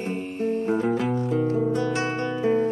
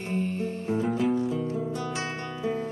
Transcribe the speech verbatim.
(no speech)